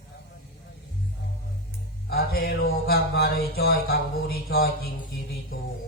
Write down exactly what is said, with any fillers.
อาเทโลกัมมาริจอยกังบูริจอยจิงจิริตู